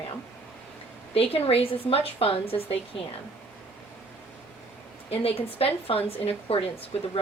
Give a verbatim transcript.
They can raise as much funds as they can, and they can spend funds in accordance with the